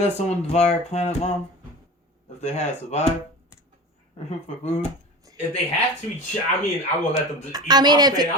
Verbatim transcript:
Let someone devour Planet Mom if they had survived for food. If they have to eat, I mean, I will let them eat. I mean, if it,